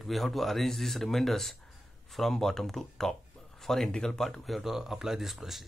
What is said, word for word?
we have to arrange these remainders from bottom to top. For integral part, we have to apply this procedure.